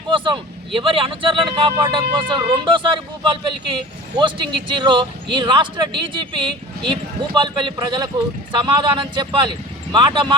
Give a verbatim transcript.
కోసం ఎవరి అనుచరులను కాపాడడం కోసం రెండోసారి భూపాలపల్లికి పోస్టింగ్ ఇచ్చిర్రో ఈ రాష్ట్ర డీజీపీ ఈ భూపాలపల్లి ప్రజలకు సమాధానం చెప్పాలి. మాట